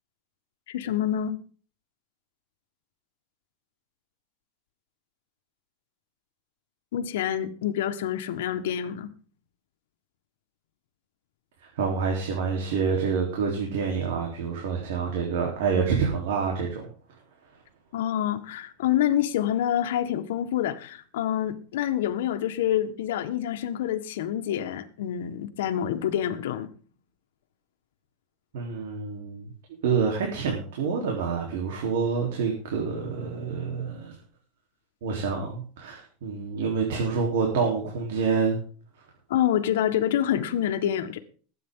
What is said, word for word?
是什么呢？目前你比较喜欢什么样的电影呢？然后我还喜欢一些这个歌剧电影啊，比如说像这个《爱乐之城》啊这种。哦，嗯，那你喜欢的还挺丰富的，嗯，那有没有就是比较印象深刻的情节，嗯，在某一部电影中？嗯，这个还挺多的吧，比如说这个，我想，嗯，你有没有听说过《盗梦空间》？哦，我知道这个，这个很出名的电影，这。